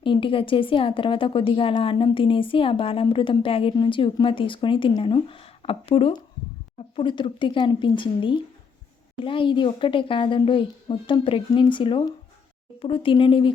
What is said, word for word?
ఇంటికి వచ్చేసి ఆ తర్వాత కొద్దిగా అలా అన్నం తినేసి ఆ బాలామృతం ప్యాకెట్ నుంచి ఉప్మా తీసుకొని తిన్నాను. అప్పుడు అప్పుడు తృప్తిగా అనిపించింది. ఇలా ఇది ఒక్కటే కాదండోయ్, మొత్తం ప్రెగ్నెన్సీలో ఎప్పుడు తిననివి